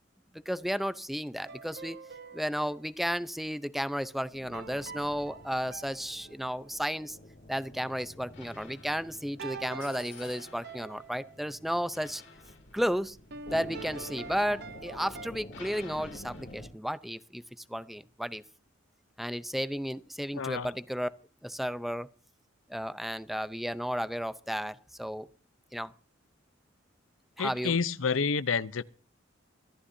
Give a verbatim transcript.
because we are not seeing that, because we you know we can see the camera is working or not. There's no uh, such you know signs that the camera is working or not. We can see to the camera that if whether it's working or not, right? There's no such clues that we can see. But i- after we clearing all this application, what if if it's working, what if, and it's saving in saving to a uh, particular uh, server, uh, and uh, we are not aware of that. So you know have it you is very danger